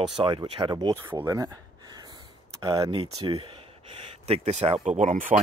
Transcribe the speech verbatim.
side which had a waterfall in it. Uh, need to dig this out, but what I'm finding